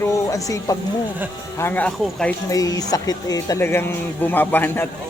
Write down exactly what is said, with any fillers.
Pero ang sipag mo, hanga ako kahit may sakit eh talagang bumabanat.